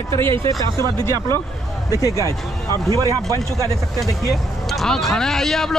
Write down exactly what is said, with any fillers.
करिए इसे प्यार से बात दीजिए आप लोग। देखिए गाइस अब ढीवर यहाँ बन चुका है, देख सकते हैं। देखिए हाँ खाना आइए आप लोग।